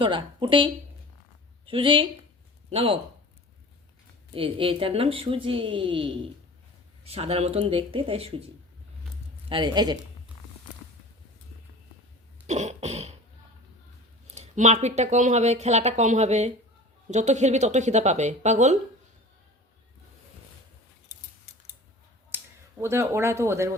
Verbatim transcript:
তোরা পুটি সুজি নামো। এটার নাম সুজি, সাদার মতন দেখতে তাই সুজি। আরে এই যে মারপিটটা কম হবে, খেলাটা কম হবে, যত খেলবি তত খিদা পাবে পাগল। ওদের ওরা তো ওদের